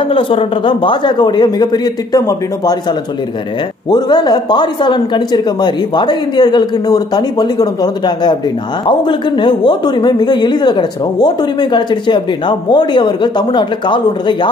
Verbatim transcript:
சொல்றதுதான் பாஜகவுடைய மிகப்பெரிய திட்டம் அப்படின்னு பாரிசாலன் சொல்லியிருக்காரு. ஒருவேளை பாரிசாலன் கணிச்சிருக்க மாதிரி வட இந்தியர்களுக்குன்னு ஒரு தனி பள்ளிக்கூடம் திறந்துட்டாங்க அப்படின்னா அவங்களுக்குன்னு ஓட்டுரிமை மிக எளிதில் கிடைச்சிடும். ஓட்டுரிமை கிடைச்சிருச்சு அப்படின்னா மோடி அவர்கள் தமிழ்நாட்டில் கால் ஒன்றதை